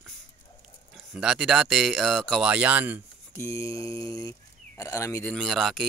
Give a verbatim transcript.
Dati-dati uh, kawayan ti arami din mga raki